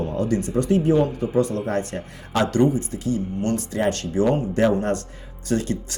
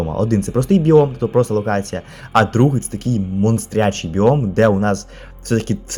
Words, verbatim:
Один це простий біом, тобто просто локація, а другий це такий монстрячий біом, де у нас все-таки